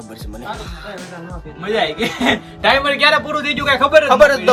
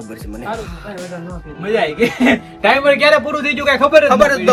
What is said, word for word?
ખબર છે મને. મજા આવી ગઈ. ટાઈમર ક્યારે પૂરું થઈ ગયું કઈ ખબર જ